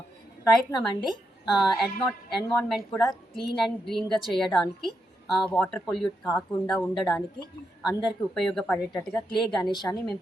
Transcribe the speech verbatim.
ప్రయత్నం అండి. ఎన్వా ఎన్వైరన్మెంట్ కూడా క్లీన్ అండ్ గ్రీన్గా చేయడానికి, వాటర్ పొల్యూట్ కాకుండా ఉండడానికి అందరికీ ఉపయోగపడేటట్టుగా క్లే గణేశాన్ని మేము